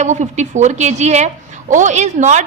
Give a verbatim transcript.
वो fifty four KG है। O is not